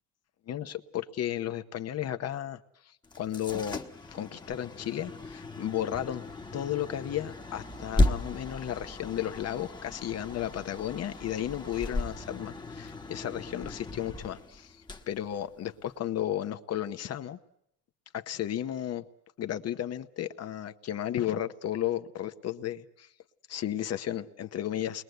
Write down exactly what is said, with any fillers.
Yo no sé, porque los españoles acá, cuando conquistaron Chile, borraron todo lo que había hasta más o menos la región de los lagos, casi llegando a la Patagonia, y de ahí no pudieron avanzar más. Y esa región resistió mucho más. Pero después cuando nos colonizamos, accedimos gratuitamente a quemar y borrar todos los restos de civilización, entre comillas,